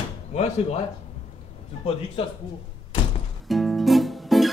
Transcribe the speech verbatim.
Ouais, c'est vrai. C'est pas dit que ça se trouve.